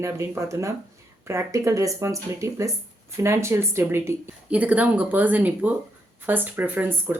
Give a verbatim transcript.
அப்படின்னு பார்த்தோன்னா practical responsibility plus financial stability. இதுக்கு தான் உங்கள் பர்சன் இப்போது ஃபர்ஸ்ட் ப்ரிஃபரன்ஸ் கொடுத்து